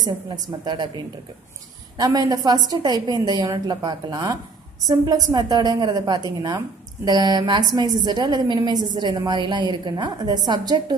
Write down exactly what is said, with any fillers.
simplex method அப்படின்றிருக்கு. நம்ம இந்த first type இந்த யூனிட்ல பார்க்கலாம். simplex methodங்கிறது பாத்தீங்கன்னா இந்த maximize z அல்லது minimize z இந்த மாதிரி எல்லாம் இருக்குன்னா the subject to